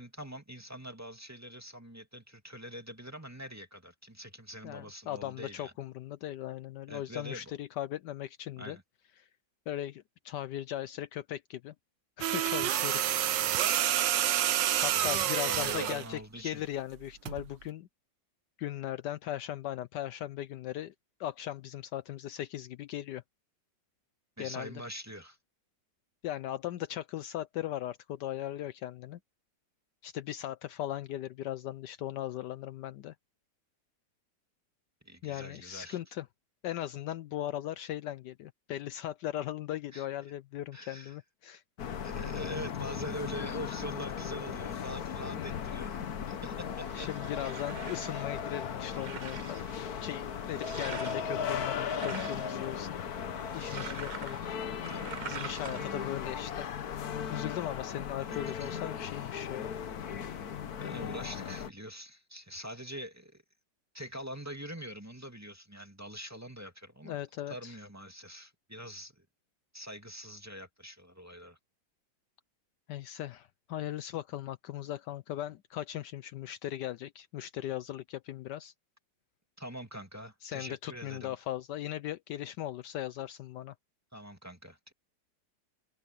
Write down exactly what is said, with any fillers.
Tamam, insanlar bazı şeyleri samimiyetten tür tolere edebilir ama nereye kadar? Kimse kimsenin Yani babasının oğlu adam da değil çok yani. umrunda değil, aynen öyle. O Evet, yüzden ve de bu. müşteriyi kaybetmemek için de Aynen. böyle tabiri caizse köpek gibi çalışıyoruz. Hatta birazdan da Olan gelecek olduğu için. gelir yani büyük ihtimal bugün günlerden Perşembe, aynen Perşembe günleri akşam bizim saatimizde sekiz gibi geliyor Mesain genelde. başlıyor. Yani adam da çakılı saatleri var artık, o da ayarlıyor kendini. İşte bir saate falan gelir, birazdan da işte ona hazırlanırım ben de. İyi, güzel Yani güzel. sıkıntı. En azından bu aralar şeyle geliyor. Belli saatler aralığında geliyor, ayarlayabiliyorum kendimi. Evet, bazen öyle opsiyonlar güzel oluyor. Rahat rahat ettiriyor. Şimdi birazdan ısınmaya girelim işte oyun oyunda. Ki Elif geldiğinde kötülüğümüz kötülüğümüz iyi olsun. İşimizi yapalım. Bizim iş hayatı da böyle işte. Üzüldüm ama senin arkeoloji olsa bir şeymiş ya. Böyle uğraştık biliyorsun. Şey, Sadece e, tek alanda yürümüyorum, onu da biliyorsun. Yani dalış falan da yapıyorum ama Evet evet. kurtarmıyor maalesef. Biraz saygısızca yaklaşıyorlar olaylara. Neyse. Hayırlısı bakalım hakkımızda kanka. Ben kaçayım şimdi, şu müşteri gelecek. Müşteriye hazırlık yapayım biraz. Tamam kanka. Seni de Teşekkür tutmayayım daha ederim. fazla. Yine bir gelişme olursa yazarsın bana. Tamam kanka.